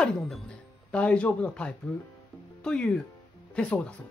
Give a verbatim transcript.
り飲んでもね大丈夫なタイプという手相だそう